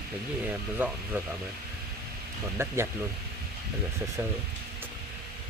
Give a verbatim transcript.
Đến như em dọn rồi cả mấy còn đất nhặt luôn, để sơ sơ